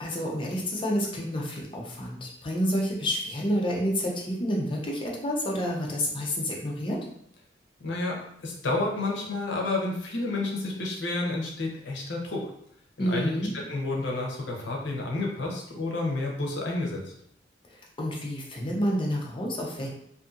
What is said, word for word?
Also, um ehrlich zu sein, das klingt nach viel Aufwand. Bringen solche Beschwerden oder Initiativen denn wirklich etwas oder wird das meistens ignoriert? Naja, es dauert manchmal, aber wenn viele Menschen sich beschweren, entsteht echter Druck. In einigen Mhm. Städten wurden danach sogar Fahrpläne angepasst oder mehr Busse eingesetzt. Und wie findet man denn heraus, auf welchen